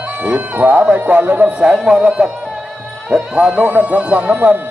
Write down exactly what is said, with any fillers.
ถีบขวาไปก่อนเลยครับแสงมรกตเพชรพานุนั่นทางฝั่งน้ำเงิน